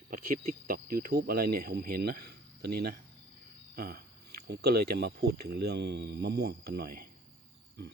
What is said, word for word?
ผัดคลิป ติ๊กต็อก ยูทูบ อะไรเนี่ยผมเห็นนะตอนนี้นะอ่าผมก็เลยจะมาพูดถึงเรื่องมะม่วงกันหน่อย